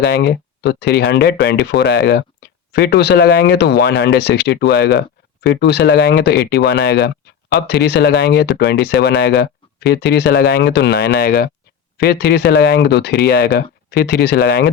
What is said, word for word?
लगाएंगे तो three hundred twenty four आएगा, फिर टू से लगाएंगे तो वन हंड्रेड सिक्सटी टू आएगा, फिर टू से लगाएंगे तो एटी वन आएगा, अब थ्री से लगाएंगे तो ट्वेंटी सेवन आएगा, फिर थ्री से लगाएंगे तो नाइन आएगा, फिर थ्री से लगाएंगे तो थ्री आएगा, फिर थ्री से लगाएंगे